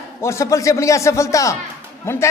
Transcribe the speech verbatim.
और सफल से बन गया सफलता।